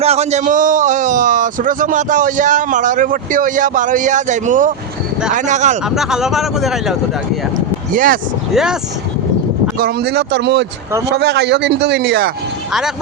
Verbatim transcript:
আমরা এখন যাইমু ছোট চৌমাথা হইয়া মারারি পট্টি হইয়া বার হইয়া যাইমু আইনাকাল। আমরা খালৰ পৰা কোনে খাইলাও তো ডাকিয়া? Yes yes. গরম দিনত তরমুজ সবে খাইও কিন্তু কিনিয়া। আর